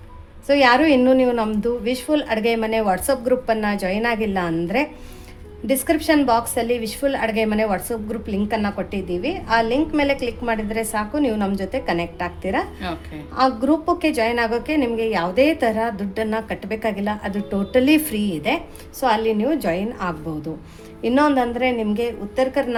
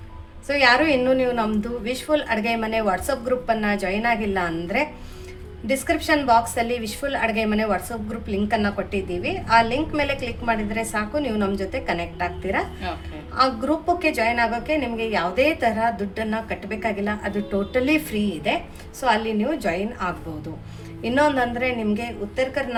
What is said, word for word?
So ಯಾರು ಇನ್ನೂ ನೀವು ನಮ್ಮದು ವಿಶ್ಫುಲ್ ಅಡುಗೆ ಮನೆ ವಾಟ್ಸಪ್ ಗ್ರೂಪನ್ನು ಜಾಯಿನ್ ಆಗಿಲ್ಲ ಅಂದರೆ ಡಿಸ್ಕ್ರಿಪ್ಷನ್ ಬಾಕ್ಸಲ್ಲಿ ವಿಶ್ಫುಲ್ ಅಡುಗೆ ಮನೆ ವಾಟ್ಸಪ್ ಗ್ರೂಪ್ ಲಿಂಕನ್ನು ಕೊಟ್ಟಿದ್ದೀವಿ. ಆ ಲಿಂಕ್ ಮೇಲೆ ಕ್ಲಿಕ್ ಮಾಡಿದರೆ ಸಾಕು, ನೀವು ನಮ್ಮ ಜೊತೆ ಕನೆಕ್ಟ್ ಆಗ್ತೀರಾ. ಆ ಗ್ರೂಪಕ್ಕೆ ಜಾಯಿನ್ ಆಗೋಕ್ಕೆ ನಿಮಗೆ ಯಾವುದೇ ಥರ ದುಡ್ಡನ್ನು ಕಟ್ಟಬೇಕಾಗಿಲ್ಲ, ಅದು ಟೋಟಲಿ ಫ್ರೀ ಇದೆ. ಸೊ ಅಲ್ಲಿ ನೀವು ಜಾಯಿನ್ ಆಗ್ಬೋದು. ಇನ್ನೊಂದಂದರೆ ನಿಮಗೆ ಉತ್ತರ ಕರ್ನಾಟಕ